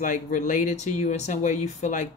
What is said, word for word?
like related to you in some way. You feel like